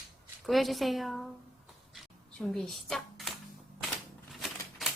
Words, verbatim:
보여주세요. 준비 시작!